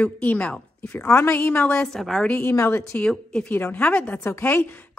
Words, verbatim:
through email. If you're on my email list, I've already emailed it to you. If you don't have it, that's okay.